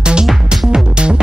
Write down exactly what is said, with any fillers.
(no speech)